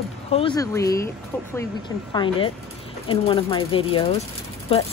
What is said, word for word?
Supposedly, hopefully we can find it in one of my videos, but